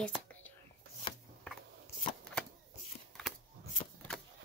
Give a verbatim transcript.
It's a good one.